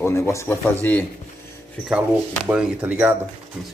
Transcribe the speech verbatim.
O negócio vai fazer ficar louco o bang, tá ligado?